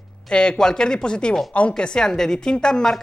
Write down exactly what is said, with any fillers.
eh, cualquier dispositivo, aunque sean de distintas marcas,